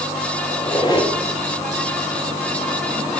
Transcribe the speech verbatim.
(no speech)